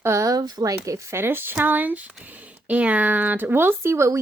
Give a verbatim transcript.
of like a fetish challenge, and we'll see what we